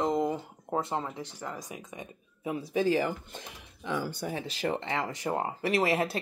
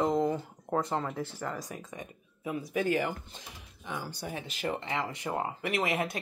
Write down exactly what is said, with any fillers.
So, of course, all my dishes out of the sink because I had to film this video. Um, so I had to show out and show off. But anyway, I had to take